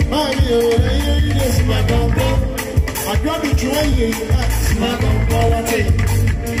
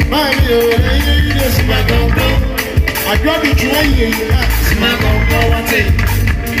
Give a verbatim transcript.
I got it to you.